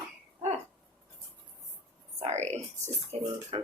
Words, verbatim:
Ah. Sorry, it's just getting comfortable.